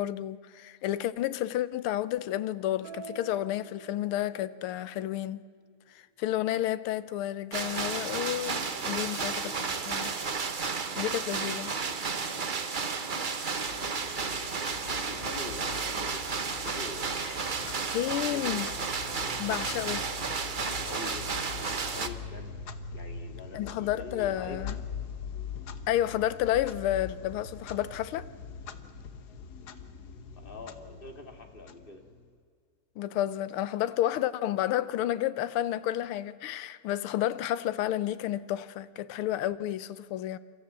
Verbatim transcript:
برضو اللي كانت في الفيلم بتاع عودة الابن الضال، كان في كذا أغنية في الفيلم ده كانت آه، حلوين. في الأغنية اللي هي بتاعت وارجع وأقول، دي مش عارفة كانت اسمها إيه. دي كانت لذيذة. فين؟ بعشقه. يعني لا لا انت حضرت بتكلم لايف. آه، ايوه حضرت لايف آه، لبهاء سلطان، حضرت حفلة. اه حضرت له كذا حفله قبل كده. بتهزر، انا حضرت واحدة ومن بعدها الكورونا جت قفلنا كل حاجة. بس حضرت حفلة فعلا ليه، كانت تحفة، كانت حلوة قوي، صوته فظيع.